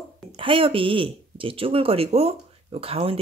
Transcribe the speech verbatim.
하엽이 이제 쭈글거리고 요 가운데